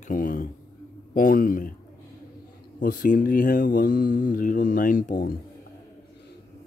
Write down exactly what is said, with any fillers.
Pond में वो scenery है वन ज़ीरो नाइन पौंड।